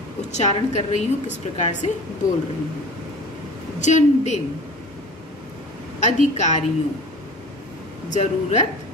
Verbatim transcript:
उच्चारण कर रही हूँ, किस प्रकार से बोल रही हूँ। जन्मदिन, अधिकारियों, जरूरत